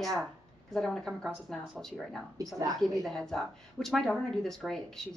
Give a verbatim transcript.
Yeah, because I don't want to come across as an asshole to you right now. Exactly. So I'm going to give you the heads up. Which my daughter and I do this great. She